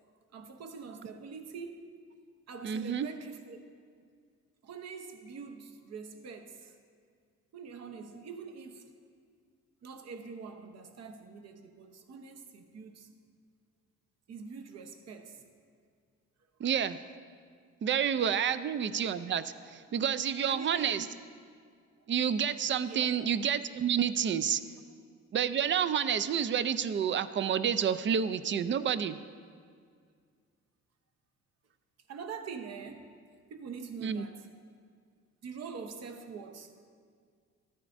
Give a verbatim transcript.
I'm focusing on stability. I will mm-hmm. celebrate respect. Honest builds respect. When you're honest, even if not everyone understands immediately, but honesty builds is built respect. Yeah, very well. I agree with you on that. Because if you're honest, you get something, you get so many things. But if you're not honest, who is ready to accommodate or flow with you? Nobody. Another thing, eh, people need to know Mm. that the role of self-worth.